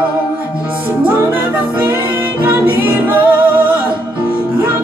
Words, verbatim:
Don't ever think I need more.